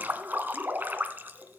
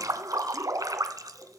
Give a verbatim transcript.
(no speech)